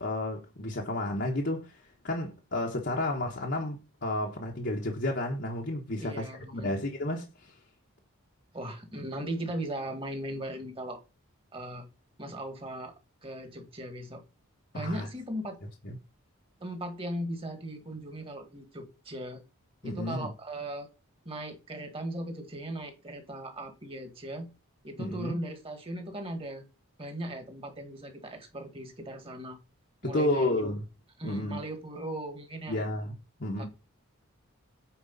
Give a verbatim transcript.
uh, bisa kemana gitu. Kan uh, secara Mas Anam uh, pernah tinggal di Jogja kan, nah mungkin bisa kasih Iya, benar. rekomendasi gitu Mas. Wah, nanti kita bisa main-main bareng nih kalau eh, Mas Aufa ke Jogja besok. Banyak Ah, sih tempat siap, siap. tempat yang bisa dikunjungi kalau di Jogja. Itu kalau Mm-mm. eh, naik kereta, misal ke Jogjanya naik kereta api aja, itu turun Mm-mm. dari stasiun itu kan ada banyak ya tempat yang bisa kita eksplor di sekitar sana. Mulai dari Betul. mm, Mm-mm. Malioboro, mungkin yang Ya. Mm-mm.